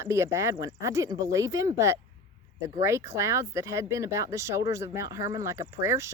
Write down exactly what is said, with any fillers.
be a bad one. I didn't believe him, but the gray clouds that had been about the shoulders of Mount Hermon like a prayer